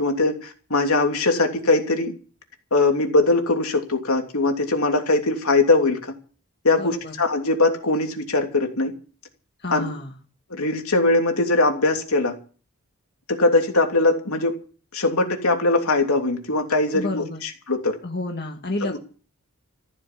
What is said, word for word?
किंवा त्या माझ्या आयुष्यासाठी काहीतरी अ, मी बदल करू शकतो का? किंवा त्याचा मला काहीतरी फायदा होईल का? या गोष्टीचा बरोबर. अजिबात कोणीच विचार करत नाही. हां. आणि रील्सच्या वेळेमध्ये जरी अभ्यास केला, तर कदाचित आपल्याला म्हणजे शंभर टक्के आपल्याला फायदा होईल किंवा काही जरी गोष्टी बरोबर. शिकलो तर. हो ना आणि तर लग